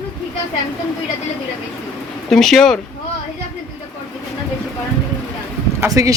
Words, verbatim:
ঠিক আছে আমি তো দুইটা দিলে দুইটা বেশি তুমি শিওর হ্যাঁ এই যে আপনি দুইটা পড় দিবেন না বেশি করেন দিবেন আছে কি